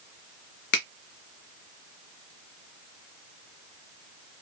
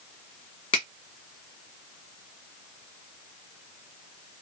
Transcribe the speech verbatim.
(no speech)